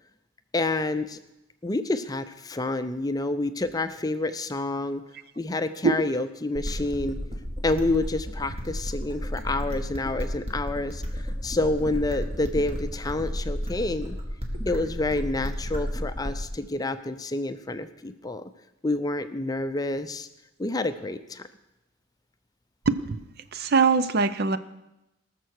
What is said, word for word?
And we just had fun. You know, we took our favorite song, we had a karaoke machine, and we would just practice singing for hours and hours and hours. So when the, the day of the talent show came, it was very natural for us to get up and sing in front of people. We weren't nervous. We had a great time. It sounds like a lot.